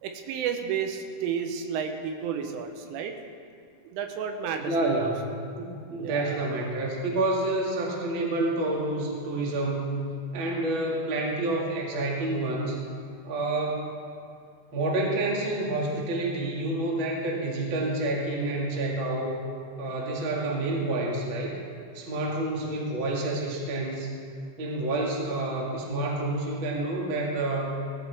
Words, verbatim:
Experience based stays like eco resorts, right? That's what matters Yeah, the yeah, most. Yeah. that's the matters because uh, sustainable tourist tourism and uh, plenty of exciting ones. Uh, Modern trends in hospitality, you know that the digital check-in and check-out, uh, these are the main points, right? Smart rooms with voice assistants. In voice uh, smart rooms, you can know that the